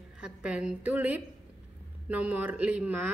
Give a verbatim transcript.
Hadban tulip nomor lima